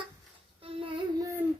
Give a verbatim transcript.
Lemon.